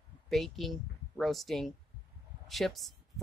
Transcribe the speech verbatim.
baking, roasting, chips,